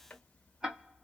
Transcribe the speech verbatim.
(no speech)